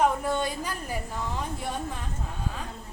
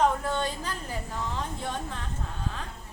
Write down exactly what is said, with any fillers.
เราเลยนั่นแหละเนาะย้อนมาหา